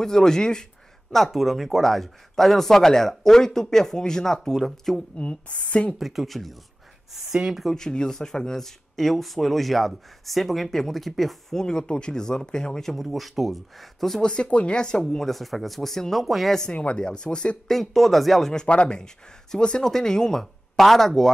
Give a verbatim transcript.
Muitos elogios, Natura me encoraja. Tá vendo só, galera? Oito perfumes de Natura que eu sempre que eu utilizo. Sempre que eu utilizo essas fragrâncias, eu sou elogiado. Sempre alguém me pergunta que perfume que eu estou utilizando, porque realmente é muito gostoso. Então, se você conhece alguma dessas fragrâncias, se você não conhece nenhuma delas, se você tem todas elas, meus parabéns. Se você não tem nenhuma, para agora.